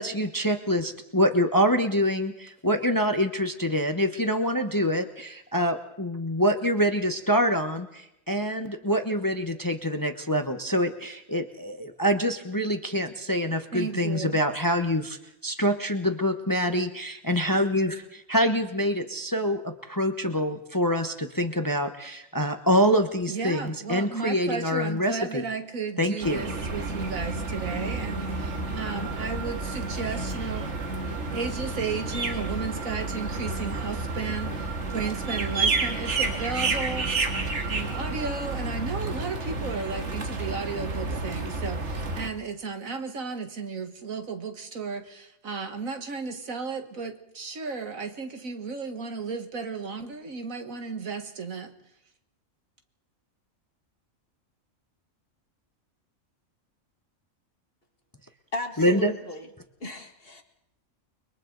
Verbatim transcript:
you checklist what you're already doing, what you're not interested in, if you don't want to do it, uh, what you're ready to start on, and what you're ready to take to the next level. So it, it, I just really can't say enough good Thank things you. about how you've structured the book, Maddie, and how you've how you've made it so approachable for us to think about uh, all of these yeah, things well, and creating our own I'm recipe. Glad that I could Thank do you. this with you guys today. And, um, I would suggest, you know, Ageless Aging, A Woman's Guide to Increasing Health Span, Brain Span, and Lifespan. It's available in audio, and I know a lot of people are like into the audiobook thing. So, and it's on Amazon. It's in your local bookstore. Uh, I'm not trying to sell it, but sure, I think if you really want to live better longer, you might want to invest in that. Absolutely. Linda?